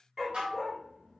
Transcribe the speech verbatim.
(no speech)